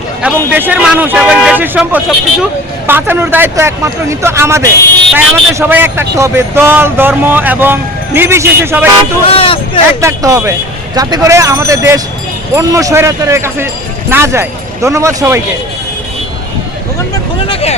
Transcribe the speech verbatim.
এবং দেশের মানুষ এবং দেশের সম্পদ সবকিছু বাঁচানোর দায়িত্ব একমাত্র কিন্তু আমাদের। তাই আমাদের সবাই এক থাকতে হবে, দল ধর্ম এবং নির্বিশেষে সবাই কিন্তু এক থাকতে হবে, যাতে করে আমাদের দেশ অন্য স্বৈরাচারের কাছে না যায়। ধন্যবাদ সবাইকে।